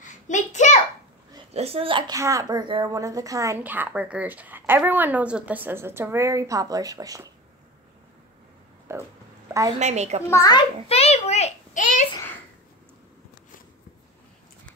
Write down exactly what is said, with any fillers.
Me too. This is a cat burger, one of the kind cat burgers. Everyone knows what this is. It's a very popular squishy. Oh, I have my makeup. My favorite is